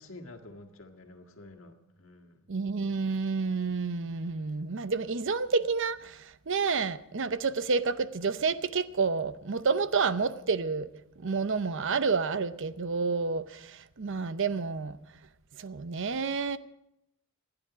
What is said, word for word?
しいなと思っちゃうんだよね、僕そういうの。うん。うーん、まあでも依存的なね、なんかちょっと性格って女性って結構もともとは持ってるものもあるはあるけど、まあでもそうね。